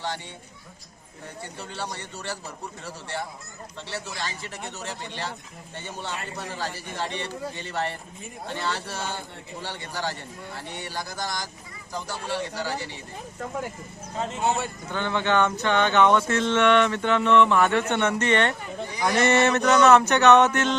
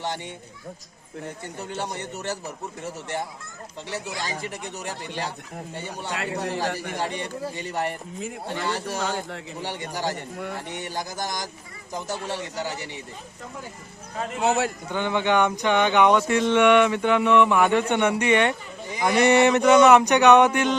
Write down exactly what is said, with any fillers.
आणि चिंचवलीला म्हणजे दोऱ्याच भरपूर फिरत होत्या, सगळ्याच दोऱ्या ऐंशी टक्के दोऱ्या फिरल्या. त्याच्यामुळे आधी पण राजाची गाडी गेली बाहेर आणि आज गुलाल घेतला राजाने आणि लगातार आज चौथा गुलाल घेतला राजाने इथे. मित्रांनो बघा आमच्या गावातील मित्रांनो महादेवचं नंदी आहे आणि मित्रांनो आमच्या गावातील